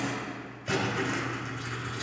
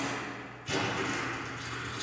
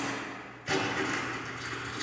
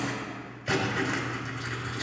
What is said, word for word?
(no speech)